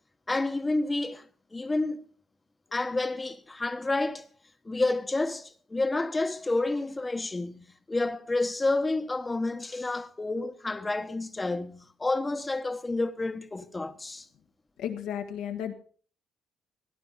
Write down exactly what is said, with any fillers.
And even we even and when we handwrite, we are just we are not just storing information, we are preserving a moment in our own handwriting style, almost like a fingerprint of thoughts. Exactly, and that